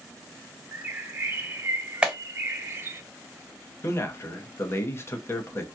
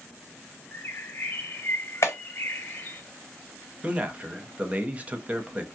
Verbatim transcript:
Soon after, the ladies took their places.